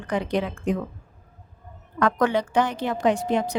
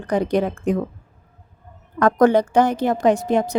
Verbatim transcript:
करके रखते हो। आपको लगता है कि आपका एसपी आपसे